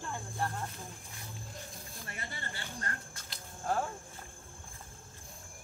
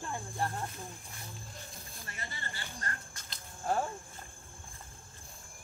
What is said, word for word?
Trai là già hết luôn. Con này ra tới là đẹp không nè? Ờ.